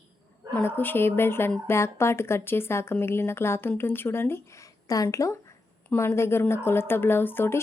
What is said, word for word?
మనకు shape belt and back part cut చేసాక మిగిలిన క్లాత్ ఉంటుంది చూడండి, దాంట్లో మన దగ్గర ఉన్న కొలత బ్లౌజ్ తోటి